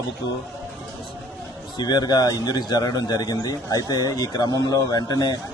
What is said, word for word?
బాబుకు సివియర్గా ఇంజరీస్ జరగడం జరిగింది. అయితే ఈ క్రమంలో వెంటనే